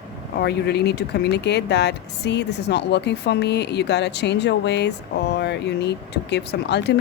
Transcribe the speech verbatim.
or you really need to communicate that, see, this is not working for me, you gotta change your ways, or you need to give some ultimate